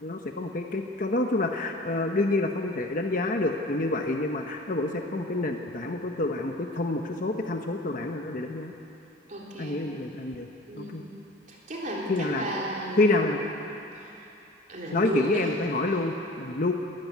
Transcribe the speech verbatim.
Nó sẽ có một cái cái cái nói chung là uh, đương nhiên là không thể đánh giá được như vậy, nhưng mà nó vẫn sẽ có một cái nền tảng, một cái cơ bản, một cái thông một số số cái tham số cơ bản để đánh giá. Okay. Anh hiểu về anh được. Okay. Chắc là khi nào là khi nào là... nói chuyện với em phải hỏi luôn luôn